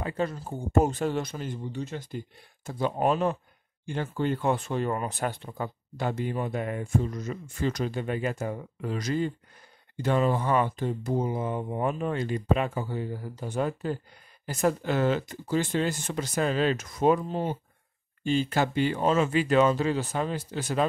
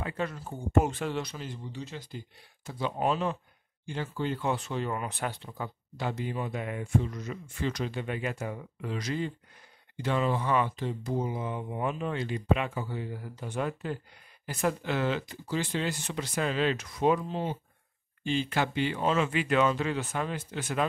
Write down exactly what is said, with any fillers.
pa kažem kako Paul sad došao iz budućnosti, tako da ono, i nekako vidi kao svoju ono sestru, kako da bi imao da je Future de Vegeta živ, i da ono, aha, to je Bula, ovo ono, ili brak, kako da, da zovete. E sad, uh, koristio je Super Saiyan Rage formu, i kad bi ono video Android sedamnaest,